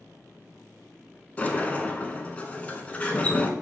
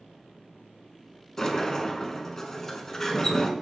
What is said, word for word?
(no speech)